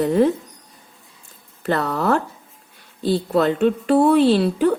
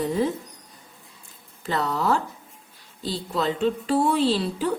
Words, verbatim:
plot equal to two into